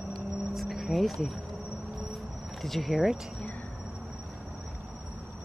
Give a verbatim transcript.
It's crazy. Did you hear it? Yeah.